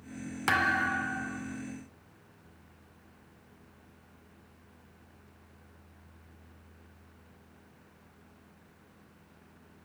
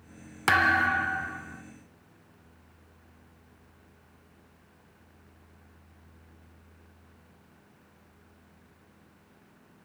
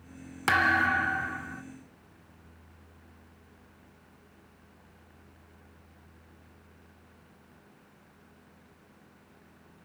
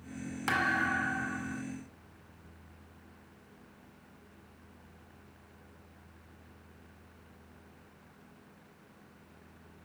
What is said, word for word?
(no speech)